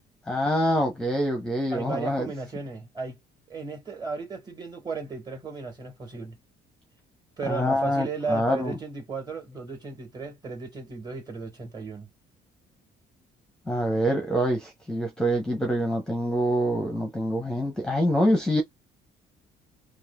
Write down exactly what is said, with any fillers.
Ah, ok, ok, Hay vamos varias a ver. combinaciones. Hay, en este, ahorita estoy viendo cuarenta y tres combinaciones posibles. Pero la más Ah, fácil es la de tres de claro. ochenta y cuatro, dos de ochenta y tres, tres de ochenta y dos y tres de ochenta y uno. A ver, ay, es que yo estoy aquí, pero yo no tengo, no tengo gente. Ay, no, yo sí.